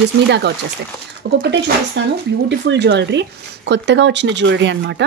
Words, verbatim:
This మీ దాకా వచ్చేస్తాయి. ఒక్కొక్కటే చూపిస్తాను. బ్యూటిఫుల్ జ్యువెలరీ, కొత్తగా వచ్చిన జ్యువెలరీ అనమాట.